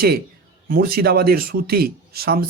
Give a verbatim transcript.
মুর্শিদাবাদের সুতি